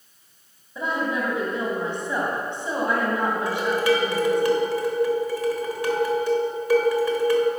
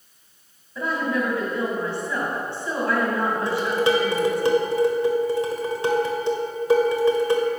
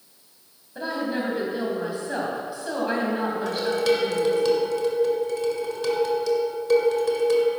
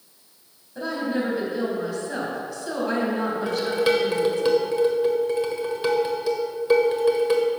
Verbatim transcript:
But I have never been ill myself, so I am not much up on immunity.